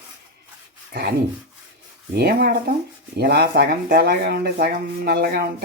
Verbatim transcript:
కానీ ఏం వాడతాం? ఇలా సగం తెల్లగా ఉండి సగం నల్లగా ఉంటే